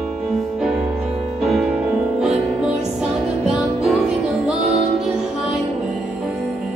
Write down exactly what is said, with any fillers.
(no speech)